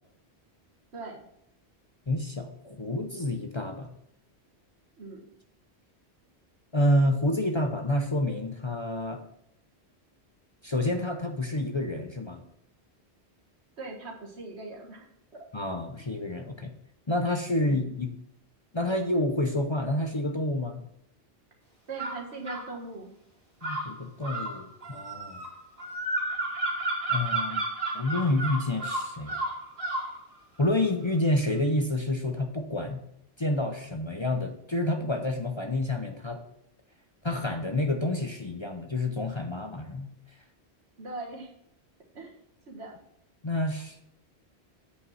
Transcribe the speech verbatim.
对。跟小胡子一大把。嗯。嗯，胡子一大把，那说明他，首先他他不是一个人是吗？对，他不是一个人。啊，是一个人，OK。那他是一，那他又会说话，那他是一个动物吗？对，它是一个动物。是一个动物。哦。嗯，无论遇见谁，无论遇见谁的意思是说他不管见到什么样的，就是他不管在什么环境下面，他他喊的那个东西是一样的，就是总喊妈妈是吗？对，是的。那是